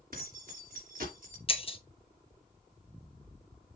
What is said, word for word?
(no speech)